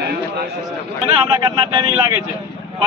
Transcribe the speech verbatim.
हमरा कितना टाइमिंग लागे छै